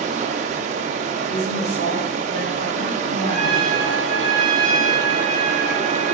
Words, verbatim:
This was said by Papa Mohammed.